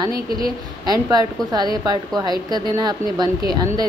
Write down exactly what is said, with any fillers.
आने के लिए एंड पार्ट को सारे पार्ट को हाइड कर देना है अपने बन के अंदर।